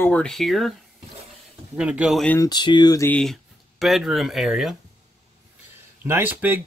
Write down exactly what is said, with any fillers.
Forward here, we're going to go into the bedroom area. Nice big